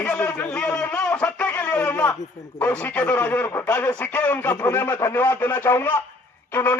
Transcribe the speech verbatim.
सत्य के लिए लड़ना। कोई सीखे तो राजेंद्र प्रकाश सीखे, उनका पुनः मैं धन्यवाद देना चाहूंगा कि उन्होंने